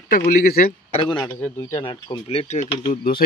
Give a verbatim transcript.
একটা খুলি গেছে, আরেকো নাট আছে, দুইটা নাট কমপ্লিট, কিন্তু